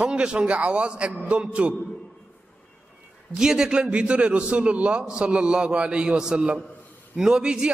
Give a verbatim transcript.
সঙ্গে সঙ্গে আওয়াজ একদম চুপ। গিয়ে দেখলেন ভিতরে রাসূলুল্লাহ সাল্লাল্লাহু আলাইহি ওয়াসাল্লাম। নবীজি